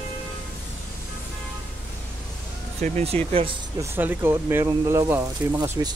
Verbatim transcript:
seven seaters sa likod, meron dalawa. Ito yung mga switch